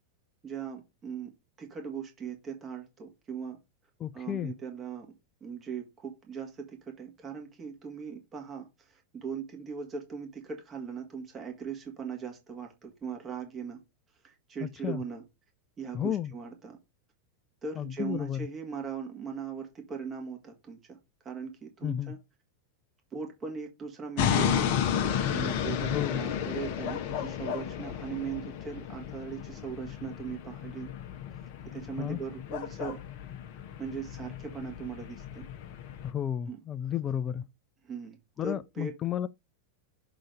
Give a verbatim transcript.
ज्या अं, तिखट गोष्टी आहेत त्या टाळतो किंवा अ, ओके. मी त्याला जे खूप जास्त तिखट आहे कारण की तुम्ही पहा दोन तीन दिवस जर तुम्ही तिखट खाल्लं ना, तुमचा अग्रेसिव्हपणा जास्त वाढतो किंवा राग येणं, चिड-चिड अच्छा. होणं, ह्या हो. गोष्टी वाढतात. तर अगदी बरोबर. जेवणाचेही मरा मनावरती परिणाम होतात तुमच्या. कारण की हं, हं. तुमचं पोट पण एक दुसरा मेंदू आहे. हो. पोटाच्या आतडे आतड्याची संरचना आणि मेंदूच्या आतड्याची संरचना तुम्ही पाहिली, तर त्याच्यामध्ये हां. भरपूर असं म्हणजे सारखेपणा तुम्हाला दिसते. हो. हं. अगदी बरोबर. हं. तर बरं मग पेट तुम्हाला